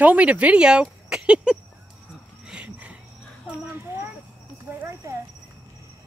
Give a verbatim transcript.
Told me to video. Come on, board. Just wait right there.